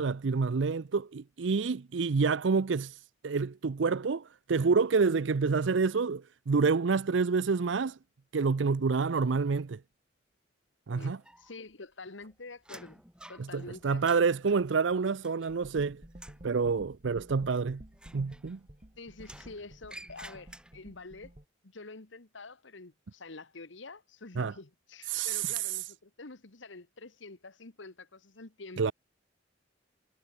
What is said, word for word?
latir más lento y, y, y ya como que s- el- tu cuerpo, te juro que desde que empecé a hacer eso, duré unas tres veces más que lo que no- duraba normalmente. Mm, Ajá. sí, totalmente de acuerdo, Está, totalmente de está padre, acuerdo. es como entrar a una zona, no sé, pero, pero está padre. Ujú. Sí, sí, sí, eso, a ver, en ballet yo lo he intentado, pero en, o sea, en la teoría suena Ah. bien, pero claro, nosotros tenemos que pensar en trescientas cincuenta cosas al tiempo.